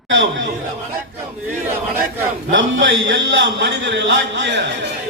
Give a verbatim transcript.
நம்மை எல்லாம் மனிதர்களாக்கிய